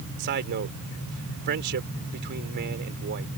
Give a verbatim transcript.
Side note, friendship between man and wife.